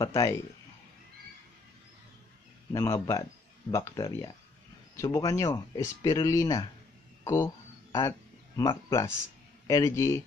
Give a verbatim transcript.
patay na mga bad bacteria. Subukan nyo, Spirulina, Co at Mac Plus Energy